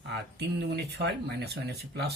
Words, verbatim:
আর তিন দুগুণে ছয়, মাইনাস মাইনাসে প্লাস